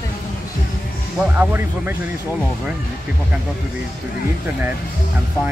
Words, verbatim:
Well, our information is all over. People can go to the to the internet and find